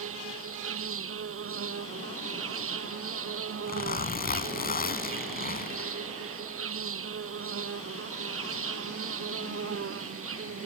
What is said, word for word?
(no speech)